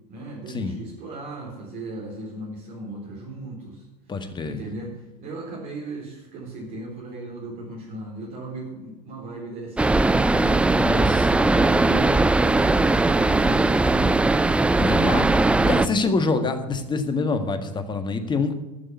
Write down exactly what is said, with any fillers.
né? Da gente Sim, explorar, fazer às vezes uma missão ou outra juntos, pode tá crer. entendendo? Eu acabei ficando sem tempo, né? E não deu pra continuar. Eu tava meio com uma vibe dessa aí. Você chegou a jogar, desse, desse da mesma vibe que você tá falando aí, tem um.